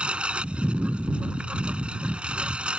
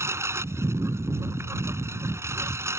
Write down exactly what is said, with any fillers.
(no speech)